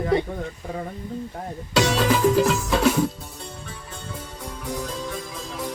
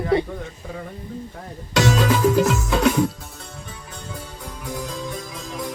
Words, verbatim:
काय